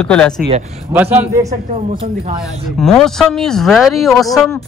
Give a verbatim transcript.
बिल्कुल ऐसी है। बस आप देख सकते हो मौसम दिखाया जी, मौसम इज वेरी ऑसम।